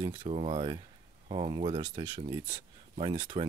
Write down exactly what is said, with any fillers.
To my home weather station, it's minus twenty.